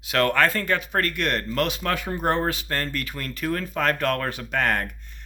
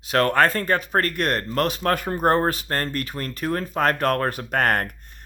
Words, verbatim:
So I think that's pretty good. Most mushroom growers spend between two and five dollars a bag